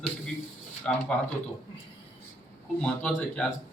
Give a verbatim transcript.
जसं की काम पाहत होतो, खूप महत्त्वाचं आहे की आज